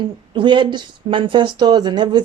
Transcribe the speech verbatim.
we had manifestos and everything.